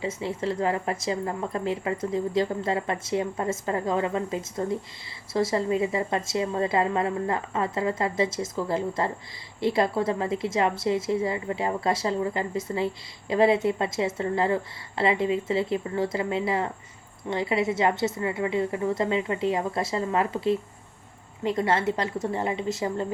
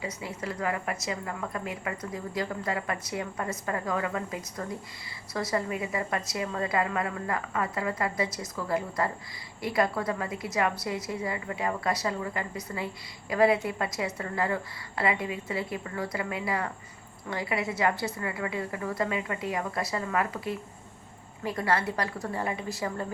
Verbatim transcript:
స్నేహితుల ద్వారా పరిచయం, నమ్మకం ఏర్పడుతుంది. ఉద్యోగం ద్వారా పరిచయం పరస్పర గౌరవాన్ని పెంచుతుంది. సోషల్ మీడియా ద్వారా పరిచయం మొదట అనుమానం ఉన్న ఆ తర్వాత అర్థం చేసుకోగలుగుతారు. ఇక కొంతమందికి జాబ్ చేసేటువంటి అవకాశాలు కూడా కనిపిస్తున్నాయి. ఎవరైతే పరిచయస్తులున్నారో అలాంటి వ్యక్తులకి ఇప్పుడు నూతనమైన ఎక్కడైతే జాబ్ చేస్తున్నటువంటి నూతనమైనటువంటి అవకాశాల మార్పుకి మీకు నాంది పలుకుతుంది. అలాంటి విషయంలో